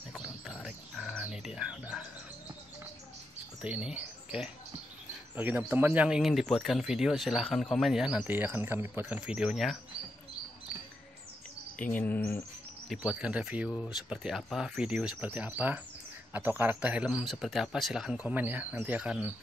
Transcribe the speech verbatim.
Ini kurang tarik. Nah, ini dia udah seperti ini. Oke. Bagi teman-teman yang ingin dibuatkan video, silahkan komen ya, nanti akan kami buatkan videonya. Ingin dibuatkan review seperti apa, video seperti apa, atau karakter helm seperti apa, silahkan komen ya, nanti akan